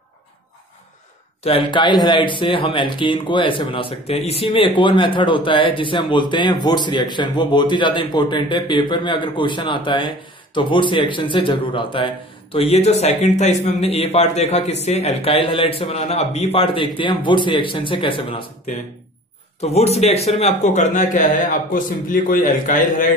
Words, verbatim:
तो alkyl halide से हम एल्कीन को ऐसे बना सकते हैं। इसी में एक और मेथड होता है जिसे हम बोलते हैं वुड्स रिएक्शन। वो बहुत ही ज्यादा इंपॉर्टेंट है, पेपर में अगर क्वेश्चन आता है तो वुड्स रिएक्शन से जरूर आता है। तो ये जो सेकंड था इसमें हमने ए पार्ट देखा किससे, एल्काइल हैलाइड से बनाना। अब बी पार्ट देखते हैं हम वुड्स रिएक्शन से कैसे बना सकते हैं। तो वुड्स रिएक्शन में आपको करना क्या है, आपको सिंपली कोई एल्काइल हैलाइड